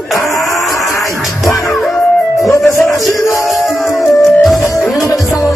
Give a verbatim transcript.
¡Ay! ¡Profesora China!